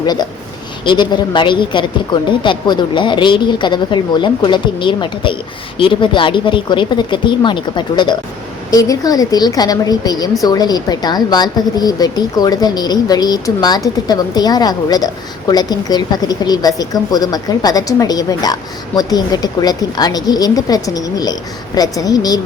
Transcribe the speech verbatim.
உள்ளது. எதிர்வரும் மழையை கருத்தில் கொண்டு தற்போதுள்ள ரேடியல் கதவுகள் மூலம் குளத்தின் நீர்மட்டத்தை இருபது அடி வரை குறைப்பதற்கு தீர்மானிக்கப்பட்டுள்ளது. எதிர்காலத்தில் கனமழை பெய்யும் சூழல் ஏற்பட்டால் வால்பகுதியை வெட்டி கூடுதல் நீரை வெளியேற்றும் மாற்றுத் திட்டமும் தயாராக உள்ளது. குளத்தின் கீழ்ப்பகுதிகளில் வசிக்கும் பொதுமக்கள் பதற்றமடைய வேண்டாம். முத்தியங்கட்டு குளத்தின் அணையில் எந்த பிரச்சனையும் இல்லை. பிரச்சனை நீர்